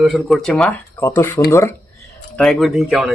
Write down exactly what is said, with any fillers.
পরিবেশন করছে মা, কত সুন্দর, ট্রাই করে দেখি কেমন।